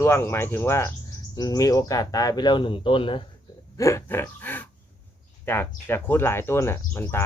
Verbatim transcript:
ร่วงหมายถึงว่ามีโอกาสตายไปแล้วหนึ่งต้นนะจากจากคุดหลายต้นอ่ะมันตาย